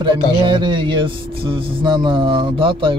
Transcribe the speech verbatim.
premiery jest znana data.